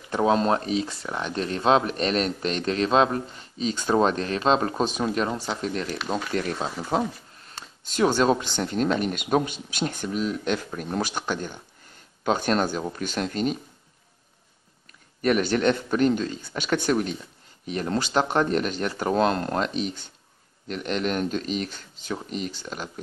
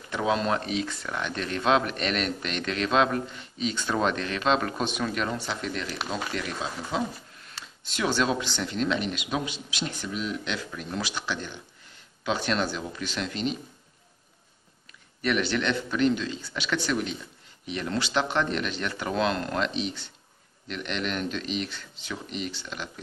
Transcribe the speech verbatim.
trois moins x la dérivable ln t dérivable x trois dérivable quotient ديالهم صافي دونك dérivable مفهوم sur zéro plus infini ما عليناش دونك باش نحسب الاف بريم المشتقه ديالها بارتينا zéro plus infini ديال اش ديال اف بريم دو اكس اش كتساوي ليا هي المشتقه ديال اش ديال trois moins x ديال ln دو x sur x على